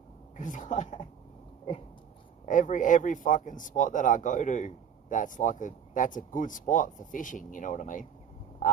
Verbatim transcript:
Because like, every every fucking spot that I go to, that's like a that's a good spot for fishing. You know what I mean?